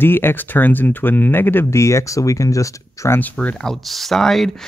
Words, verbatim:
dx turns into a negative dx, so we can just transfer it outside.